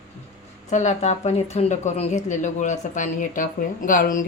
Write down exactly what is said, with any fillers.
चला आता आपण हे थंड करून घेतलेलं गुळाचं पाणी हे टाकूया, गाळून